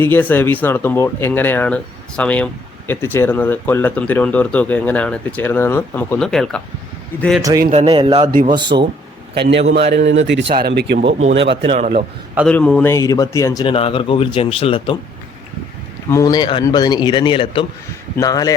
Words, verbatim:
തിരികെ സർവീസ് നടത്തുമ്പോൾ എങ്ങനെയാണ് സമയം എത്തിച്ചേരുന്നത്, കൊല്ലത്തും തിരുവനന്തപുരത്തും ഒക്കെ എങ്ങനെയാണ് എത്തിച്ചേരുന്നതെന്ന് നമുക്കൊന്ന് കേൾക്കാം. ഇതേ ട്രെയിൻ തന്നെ എല്ലാ ദിവസവും കന്യാകുമാരിയിൽ നിന്ന് തിരിച്ചാരംഭിക്കുമ്പോൾ മൂന്ന് പത്തിനാണല്ലോ, അതൊരു മൂന്ന് ഇരുപത്തി അഞ്ചിന് നാഗർകോവിൽ ജംഗ്ഷനിലെത്തും, മൂന്ന് അൻപതിന് ഇരനിയിലെത്തും, നാല്